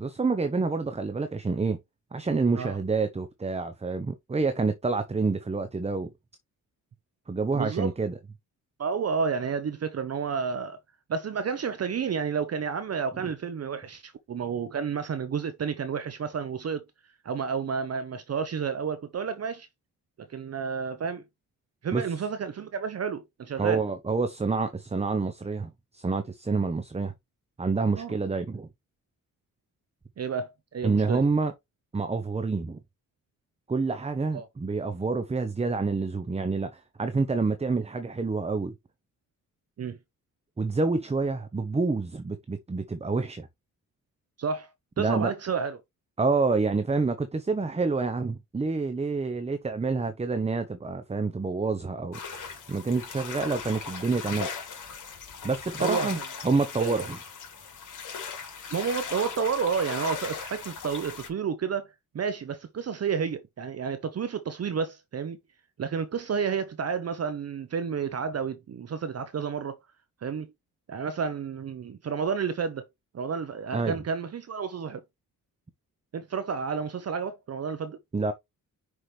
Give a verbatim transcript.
بُص هُم جايبينها برضه خلّي بالك عشان إيه، عشان آه. المشاهدات وبتاع فاهم، وهي كانت طالعة trend في الوقت ده و فجابوها عشان بالضبط. كده. ما هو آه، يعني هي دي الفكرة إن هو بس ما كانش محتاجين يعني لو كان يا عم لو كان إمم. الفيلم وِحِش وما وكان مثلًا الجزء التاني كان وِحِش مثلًا وسقط أو ما أو ما ما ما اشتهرش زي الأول، كنت أقول لك ماشي، لكن فاهم، الفيلم بُص المسلسل كان الفيلم كان ماشي حلو، كان هو شغال. هو الصناعة الصناعة المصرية، صناعة السينما المصرية عندها آه. مشكلة دايمًا. إيه بقى؟ إيه إن المشكلة دي؟ هُم مأفورين، كل حاجة آه. بيأفوروا فيها زيادة عن اللزوم، يعني لأ عارف أنت لمّا تعمل حاجة حلوة أوي إمم. وتزوّد شوية بتبوظ، بت بت بتبقى وِحشة. صح، ده تصعب عليك ده تسيبها حلوة. آه، يعني فاهم ما كنت سيبها حلوة يا عم، ليه ليه ليه تعملها كده إن هي تبقى فاهم تبوّظها أو ما كانت شغالة وكانت الدنيا تمام، بس ما هو بصراحة هُم اتطوّروا. ما هم هو اتطوروا آه، يعني هو ف حتة التو التطوير وكده ماشي، بس القصص هي، هي، يعني يعني التطوير في التصوير بس فاهمني، لكن القصة هي، هي بتتعاد مثلًا فيلم يتعاد أو يت مسلسل يتعاد كذا مرّة فاهمني، يعني مثلًا في رمضان اللي فات ده، رمضان اللي ف كان أيوه. كان ما فيش ولا مسلسل حلو، أنت اتفرجت على مسلسل عجبك في رمضان اللي فات ده؟ لأ.